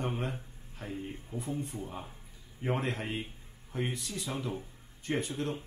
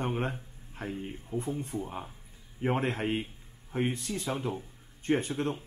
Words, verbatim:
向嘅咧係好豐富啊，讓我哋係去思想到主耶穌基督